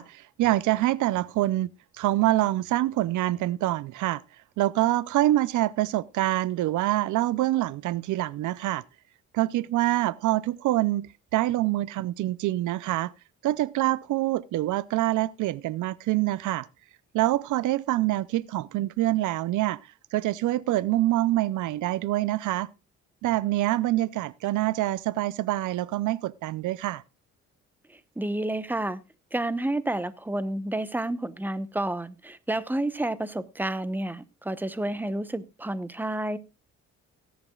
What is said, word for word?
อยากจะให้แต่ละคนเขามาลองสร้างผลงานกันก่อนค่ะแล้วก็ค่อยมาแชร์ประสบการณ์หรือว่าเล่าเบื้องหลังกันทีหลังนะคะเพราะคิดว่าพอทุกคนได้ลงมือทำจริงๆนะคะก็จะกล้าพูดหรือว่ากล้าแลกเปลี่ยนกันมากขึ้นนะคะแล้วพอได้ฟังแนวคิดของเพื่อนๆแล้วเนี่ยก็จะช่วยเปิดมุมมองใหม่ๆได้ด้วยนะคะแบบเนี้ยบรรยากาศก็น่าจะสบายๆแล้วก็ไม่กดดันด้วยค่ะดีเลยค่ะการให้แต่ละคนได้สร้างผลงานก่อนแล้วค่อยแชร์ประสบการณ์เนี่ยก็จะช่วยให้รู้สึกผ่อนคลาย